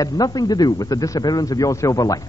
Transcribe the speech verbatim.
had nothing to do with the disappearance of your silver light.